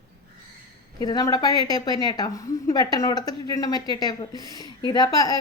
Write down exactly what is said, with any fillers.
ഇത് നമ്മുടെ പഴയ ടേപ്പ് തന്നെ കേട്ടോ, വെട്ടണ കൊടുത്തിട്ടിട്ടുണ്ട് മറ്റേ ടേപ്പ്. ഇതാ